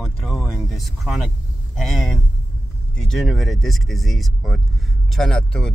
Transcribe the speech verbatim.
going through in this chronic pain, degenerative disc disease, but try not to